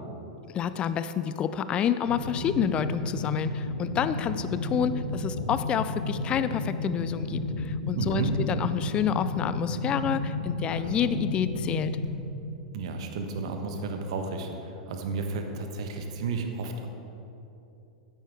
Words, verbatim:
Lade am besten die Gruppe ein, auch mal verschiedene Deutungen zu sammeln. Und dann kannst du betonen, dass es oft ja auch wirklich keine perfekte Lösung gibt. Und so Mhm. entsteht dann auch eine schöne offene Atmosphäre, in der jede Idee zählt. Ja, stimmt, so eine Atmosphäre brauche ich. Also mir fällt tatsächlich ziemlich oft